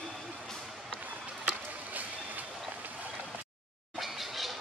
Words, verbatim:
(no speech)